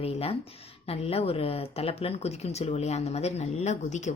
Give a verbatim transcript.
நல்லா ஒரு தலைப்புலன்னு கொதிக்குன்னு சொல்லுவோம் இல்லையா, அந்த மாதிரி நல்லா கொதிக்க